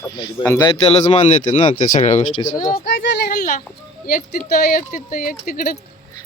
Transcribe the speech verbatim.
आणि दैत्यालाच मान देते ना ते सगळ्या गोष्टी. काय झालं ह्यांना, एक तिथं एक तिथं एक तिकडं